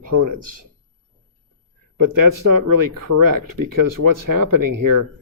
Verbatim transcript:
opponents. But that's not really correct, because what's happening here